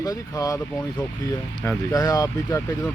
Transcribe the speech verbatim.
ਜੀ ਖਾਦ ਪਾਉਣੀ ਸੌਖੀ ਹੈ, ਚਾਹੇ ਆਪ ਵੀ ਚੱਕ ਕੇ ਜਦੋਂ